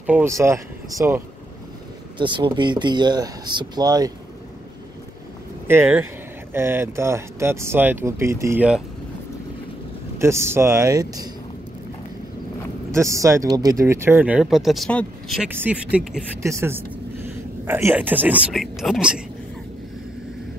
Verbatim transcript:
Suppose uh, so. This will be the uh, supply air, and uh, that side will be the uh, this side. This side will be the returner. But I just want to check, see if the, if this is uh, yeah, it is insulated. Let me see.